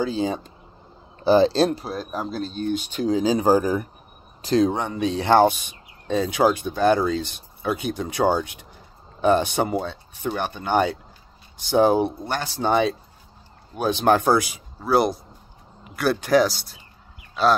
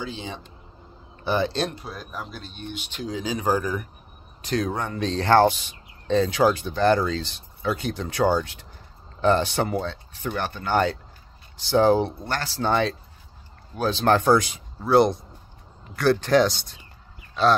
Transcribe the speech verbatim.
thirty amp uh, input I'm going to use to an inverter to run the house and charge the batteries, or keep them charged uh, somewhat throughout the night. So last night was my first real good test. Uh,